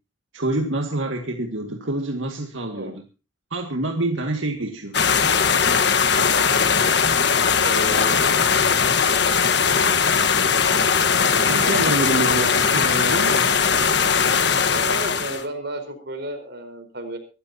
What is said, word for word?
Çocuk nasıl hareket ediyordu? Kılıcı nasıl sallıyordu? Aklımdan bin tane şey geçiyor. Ben daha çok böyle e, tabii